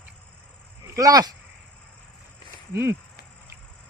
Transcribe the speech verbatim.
Kelas. Hmm.